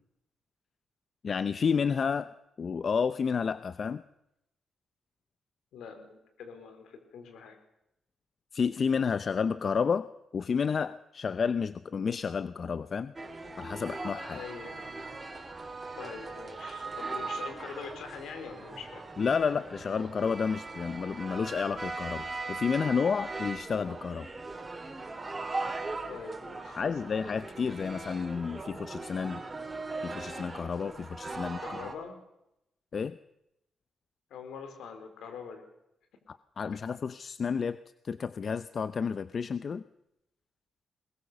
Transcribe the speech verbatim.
يعني في منها واه وفي منها لا، فاهم؟ لا لا، انت كده ما ما فدتنيش بحاجة. في في منها شغال بالكهرباء وفي منها شغال مش بك... مش شغال بالكهرباء، فاهم؟ على حسب نوعها يعني. طيب ماشي، طب مش الراوتر ده بيتشحن يعني ولا مش فاهم؟ لا لا لا، اللي شغال بالكهرباء ده مش يعني ملو- ملوش اي علاقه بالكهرباء، وفي منها نوع بيشتغل بالكهرباء. طيب ماشي. عايز تلاقي حاجات كتير زي مثلا في فرشه سنان، في فرشه سنان كهرباء وفي فرشه سنان مش كهرباء. كهرباء؟ ايه؟ أول مرة أسمع عن الكهرباء دي. ع- مش عارف فرشه السنان اللي هي بتركب في جهاز تقعد تعمل فايبريشن كده؟